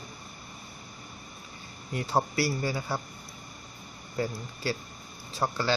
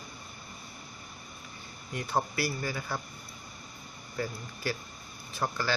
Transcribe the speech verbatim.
มีท็อปปิ้งด้วยนะครับเป็นเกล็ดช็อกโกแล